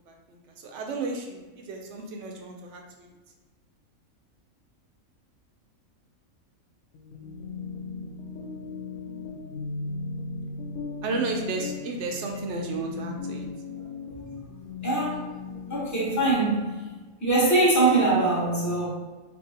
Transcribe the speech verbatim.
Bapinka. So I don't know if you, if there's something else you want to add to it. I don't know if there's if there's something else you want to add to it. Yeah. Okay, fine. You were saying something about uh,